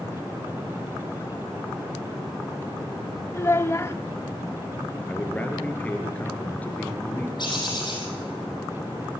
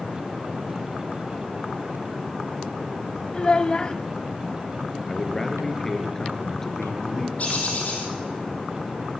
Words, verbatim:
I would rather be paid a compliment to being elite.